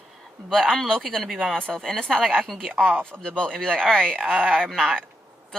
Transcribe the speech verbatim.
But I'm low-key going to be by myself. And it's not like I can get off of the boat and be like, alright, uh, I'm not